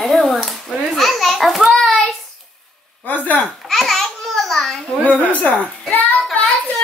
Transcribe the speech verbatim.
I don't want. What is it? I like a voice. What's that? I like Mulan. Who is that?